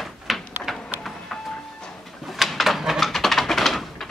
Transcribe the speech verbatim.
(no speech)